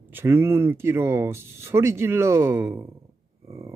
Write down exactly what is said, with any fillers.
젊은 끼로 소리질러. 어,